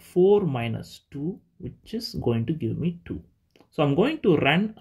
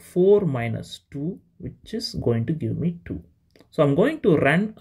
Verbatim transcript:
four minus two, which is going to give me two. So I'm going to run